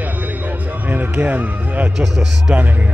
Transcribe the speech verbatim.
And again, uh, just a stunning